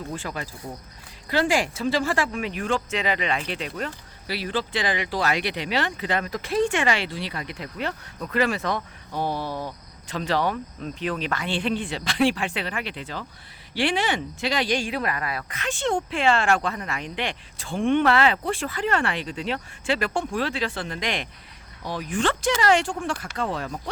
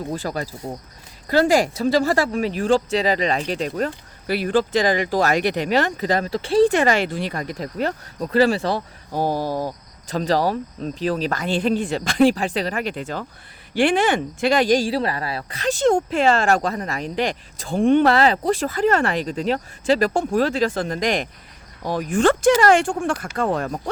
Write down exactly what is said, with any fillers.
오셔가지고. 그런데 점점 하다 보면 유럽 제라를 알게 되고요. 그리고 유럽 제라를 또 알게 되면 그 다음에 또 K 제라에 눈이 가게 되고요. 뭐 그러면서 어 점점 비용이 많이 생기죠. 많이 발생을 하게 되죠. 얘는 제가 얘 이름을 알아요. 카시오페아라고 하는 아이인데 정말 꽃이 화려한 아이거든요. 제가 몇 번 보여드렸었는데 어, 유럽 제라에 조금 더 가까워요. 막